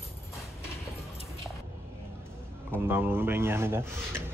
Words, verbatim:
Không đồng luôn các bạn nha, đây đó.